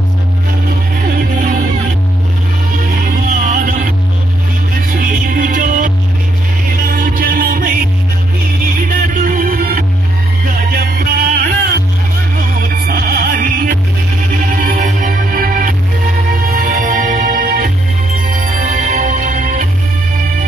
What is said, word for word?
(no speech)